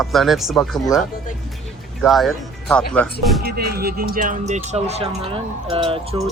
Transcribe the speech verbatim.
Atların hepsi bakımlı. Gayet tatlı. Türkiye'de yedinci evinde çalışanların çoğu